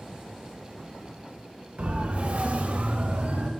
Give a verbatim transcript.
(no speech)